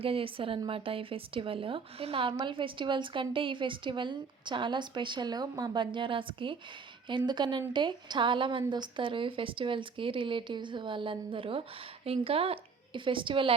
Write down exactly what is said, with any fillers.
చేస్తారనమాట ఈ festival. Normal festivals కంటే ఈ ఫెస్టివల్ చాలా స్పెషల్ మా బంజారాస్కి. ఎందుకనంటే చాలామంది వస్తారు ఈ ఫెస్టివల్స్కి, రిలేటివ్స్ వాళ్ళందరూ. ఇంకా ఈ ఫెస్టివల్